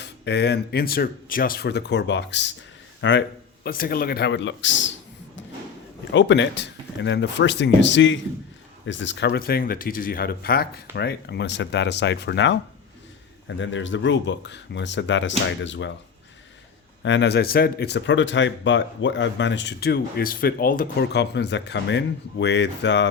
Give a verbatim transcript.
an insert just for the core box. All right, let's take a look at how it looks. You open it, and then the first thing you see is this cover thing that teaches you how to pack, right? I'm going to set that aside for now. And then there's the rule book. I'm going to set that aside as well. And as I said, it's a prototype, but what I've managed to do is fit all the core components that come in with uh,